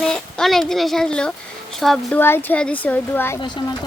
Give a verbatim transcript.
অনেক জিনিস আসলো, সব ডুয়াই ছুঁয়ে দিছে ওই ডুয়াই।